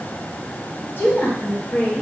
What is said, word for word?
Do not be afraid.